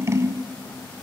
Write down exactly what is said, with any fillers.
(no speech)